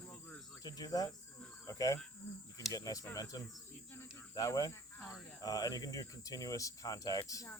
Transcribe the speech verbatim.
to do that. Okay, you can get nice momentum that way, uh, and you can do continuous contact